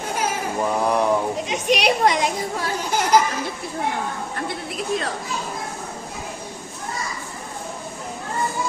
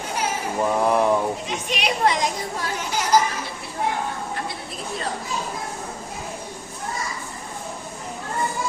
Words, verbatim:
wow এটা সেই ভয় লাগে ভয় আমি কিছু আমি তো দিকে ছিল